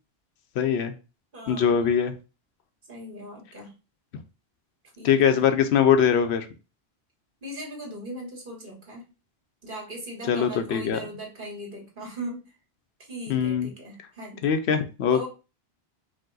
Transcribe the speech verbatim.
सही है। जो हाँ। भी है। सही है, और क्या। ठीक ठीक है, है। इस बार किस में वोट दे रहे हो फिर? बीजेपी को दूंगी, मैं तो सोच रखा है। जाके सीधा चलो तो कमर को ठीक है। इधर उधर कहीं नहीं देखना। ठीक है, हम्म। ठीक है। हाँ जी। ठीक है। ओ।